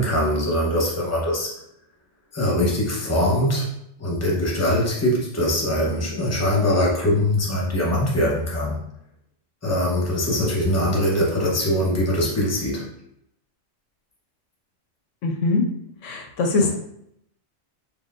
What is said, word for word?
kann, sondern dass, wenn man das äh, richtig formt und dem Gestalt gibt, dass ein scheinbarer Klumpen zu einem Diamant werden kann, ähm, dann ist das natürlich eine andere Interpretation, wie man das Bild sieht. Mhm. Das ist